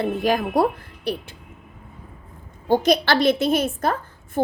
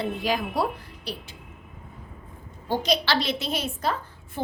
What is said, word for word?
मिल गया हमको eight. Okay, अब लेते हैं इसका